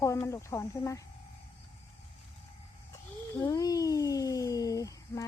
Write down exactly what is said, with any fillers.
โคนมันหลุดถอนขึ้นมาเฮ้ยมา